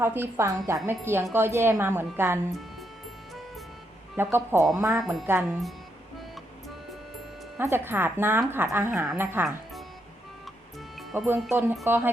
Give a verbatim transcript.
เท่าที่ฟังจากแม่เกียงก็แย่มาเหมือนกันแล้วก็ผอมมากเหมือนกันน่าจะขาดน้ำขาดอาหารนะคะก็เบื้องต้นก็ให้